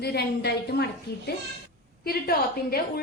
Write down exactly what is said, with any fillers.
ഇത് രണ്ടായിട്ട് മടക്കിയിട്ട് ഈ ഒരു ടോപ്പിന്റെ